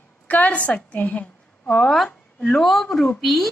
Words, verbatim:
कर सकते हैं और लोभ रूपी